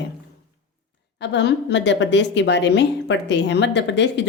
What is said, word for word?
अब हम मध्य प्रदेश के बारे में पढ़ते हैं। मध्य प्रदेश की